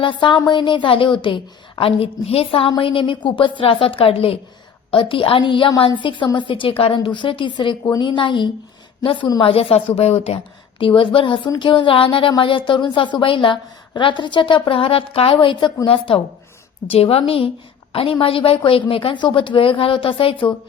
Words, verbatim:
मला सहा महिने झाले होते आणि हे सहा महिने मी खूपच त्रासात काढले. अति आणि या मानसिक समस्येचे कारण दुसरे तिसरे कोणी नाही नसून माझ्या सासूबाई होत्या. दिवसभर हसून खेळून राहणाऱ्या माझ्या तरुण सासूबाईला रात्रीच्या त्या प्रहारात काय व्हायचं कुणास ठाऊक. जेव्हा मी आणि माझी बायको एकमेकांसोबत वेळ घालवत असायचो